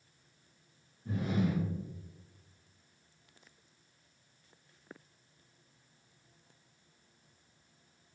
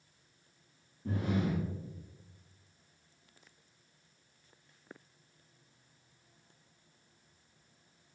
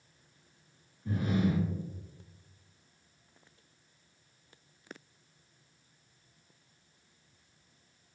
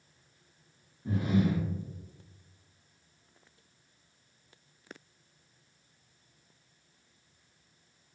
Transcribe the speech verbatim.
(no speech)